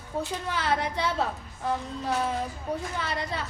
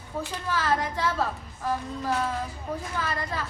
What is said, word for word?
पोषण व आहाराचा अभाव पोषण व आहाराचा